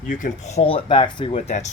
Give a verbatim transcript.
you can pull it back through with that